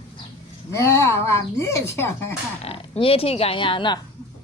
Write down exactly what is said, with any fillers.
မဲဟာမြေးချင်မြေးထိကန်ရနော်